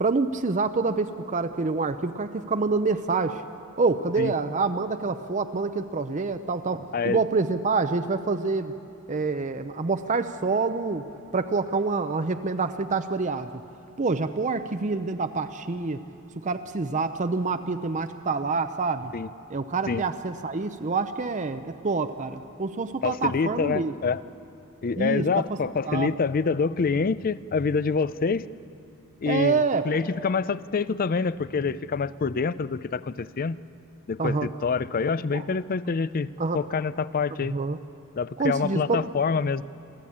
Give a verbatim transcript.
Para não precisar toda vez que o cara querer um arquivo, o cara tem que ficar mandando mensagem. Ô, oh, cadê? A, ah, manda aquela foto, manda aquele projeto, tal, tal. Aí. Igual, por exemplo, ah, a gente vai fazer é, amostrar solo para colocar uma, uma recomendação em taxa variável. Pô, já põe o arquivinho ali dentro da pastinha. Se o cara precisar, precisar do mapinha temático que tá lá, sabe? Sim. É, o cara Sim. ter acesso a isso, eu acho que é, é top, cara. Como se fosse uma facilita, plataforma mesmo. Né? É, é, é exato, facilita a vida do cliente, a vida de vocês. E é. o cliente fica mais satisfeito também, né? Porque ele fica mais por dentro do que tá acontecendo. Depois uhum. do histórico aí, eu acho bem interessante a gente uhum. focar nessa parte aí. Uhum. Dá pra criar uma diz, plataforma quando... mesmo.